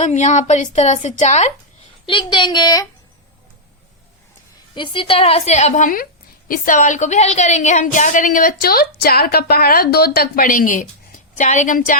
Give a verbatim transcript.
हम यहाँ पर इस तरह से चार लिख देंगे। इसी तरह से अब हम इस सवाल को भी हल करेंगे। हम क्या करेंगे बच्चों, चार का पहाड़ा दो तक पढ़ेंगे। चार एकम चार